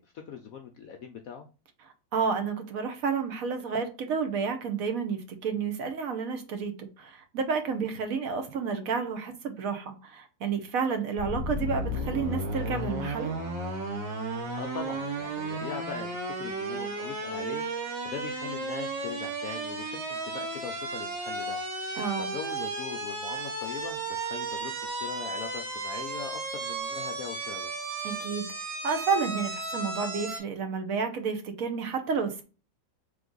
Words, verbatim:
تفتكر الزبون بت القديم بتاعه؟ آه، أنا كنت باروح فعلًا محل صغير كده والبياع كان دايمًا يفتكرني ويسألني على اللي أنا اشتريته، ده بقى كان بيخلّيني أصلًا أرجع له وأحس براحة، يعني فعلًا العلاقة دي بقى بتخلّي الناس ترجع للمحل؟ آه طبعًا، لمّا البياع بقى بيفتكر الزبون أو يسأل عليه، فده بيخلّي الناس ترجع تاني وبيحسّوا انتماء كده وثقة للمحل ده، آه. فالجو الودود والمعاملة الطيبة بتخلّي تجربة الشرا علاقة اجتماعية أكتر من إنها بيع وشرا بس. أكيد. آه فعلًا يعني باحس الموضوع بيفرق لمّا البياع كده يفتكرني حتى لو